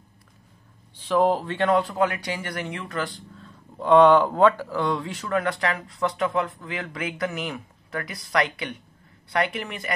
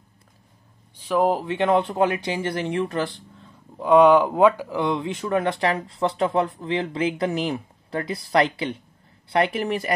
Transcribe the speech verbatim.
So we can also call it changes in uterus. Uh, what uh, we should understand, first of all, we will break the name, that is cycle. Cycle means